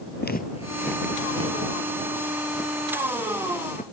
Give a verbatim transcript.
(no speech)